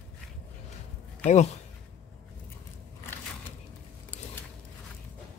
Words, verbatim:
Ayo.